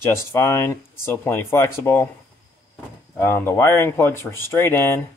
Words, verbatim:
just fine, still plenty flexible. Um, the wiring plugs were straight in,